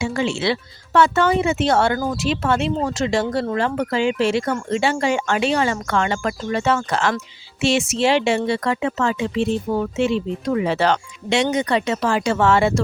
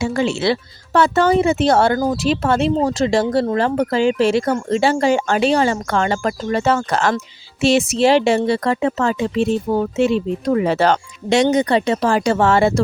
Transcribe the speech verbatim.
மாவட்டங்களில் பத்தாயிரத்தி அறுநூற்றி பதிமூன்று டெங்கு நுளம்புகள் பெருகும் இடங்கள் அடையாளம் காணப்பட்டுள்ளதாக தேசிய டெங்கு கட்டுப்பாட்டு பிரிவு தெரிவித்துள்ளது. டெங்கு கட்டுப்பாட்டு வாரத்துடன்